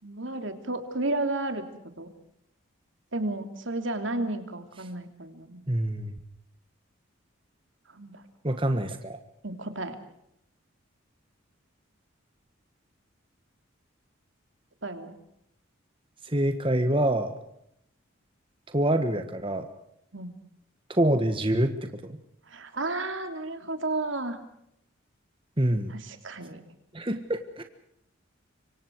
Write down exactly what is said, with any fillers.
ある、と、扉があるってこと？でも、それじゃあ何人かわかんないからな。うん。なんだろわかんないですか？う。うん答え。答えは。正解は、とあるやから、うん、とでじゅうってこと。ああ、なるほど。うん。確かに。